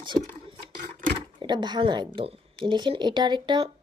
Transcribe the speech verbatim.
এটা ভাঙা একদম দেখেন। এটা আরেকটা